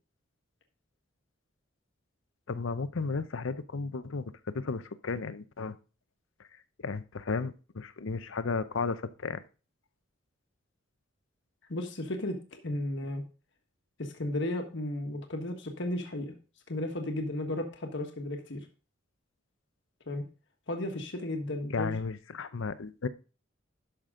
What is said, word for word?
طب ما ممكن مدينة ساحلية دي تكون برضه متكدسة بالسكان، يعني انت يعني انت فاهم، مش دي مش حاجة قاعدة ثابتة يعني. بص، فكرة إن اسكندرية متكدسة بالسكان دي مش حقيقة. اسكندرية فاضية جدا، أنا جربت حتى أروح اسكندرية كتير، فاهم؟ فاضية في الشتاء جدا، الجو يعني مش زحمة ازاي؟